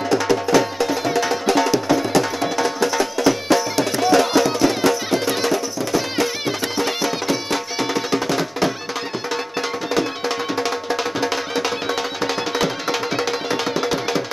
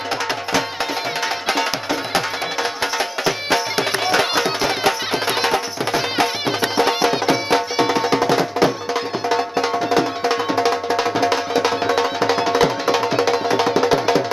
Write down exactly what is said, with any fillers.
(no speech)